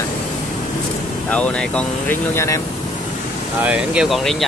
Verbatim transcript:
Đầu này còn ring luôn nha anh em. Rồi anh kêu còn ring nha.